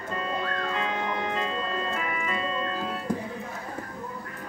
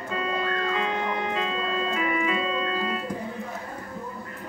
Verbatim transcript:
(no speech)